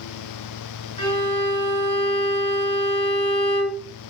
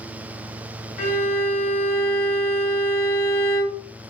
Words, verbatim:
(no speech)